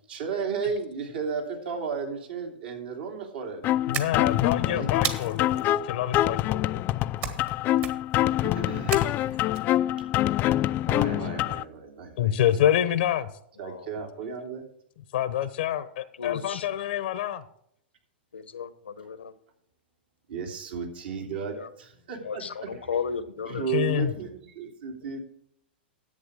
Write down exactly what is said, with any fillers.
چرا هی یه دفعه تا وارد میشی اندرون میخوره؟ نه تا یه باگ خورده کلابش باگ خورده. چطوری میلاد؟ چکرم خوبی همده؟ فدات شم. ارفان چرا نمی بالا؟ بذار بالا برم یه سوتی داد. خانم خوابه یا بیداره؟ کی؟ سوتی